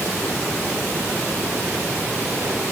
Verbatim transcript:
(no speech)